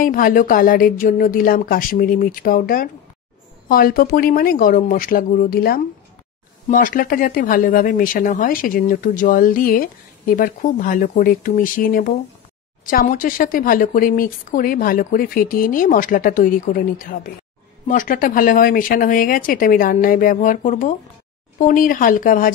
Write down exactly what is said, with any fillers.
ভালো কালারের জন্য দিলাম কাশ্মীরি মির্চ পাউডার, অল্প পরিমাণে গরম মশলা গুঁড়ো দিলাম। মশলাটা যাতে ভালোভাবে মেশানো হয় সেজন্য একটু জল দিয়ে এবার খুব ভালো করে একটু মিশিয়ে নেব। চামচের সাথে ভালো করে মিক্স করে ভালো করে ফেটিয়ে নিয়ে মশলাটা তৈরি করে নিতে হবে। মশলাটা ভালোভাবে মেশানো হয়ে গেছে, এটা আমি রান্নায় ব্যবহার করব। পনির হালকা ভাজা